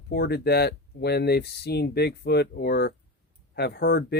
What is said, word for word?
reported that when they've seen Bigfoot or have heard